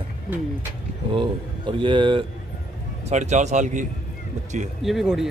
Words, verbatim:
तो और ये साढ़े चार साल की बच्ची है। ये भी घोड़ी है।